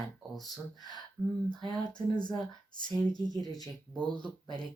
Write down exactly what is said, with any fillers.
olsun. Hmm, hayatınıza sevgi girecek, bolluk, bereket